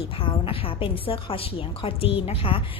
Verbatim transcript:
สีเทานะคะเป็นเสื้อคอเฉียงคอจีนนะคะ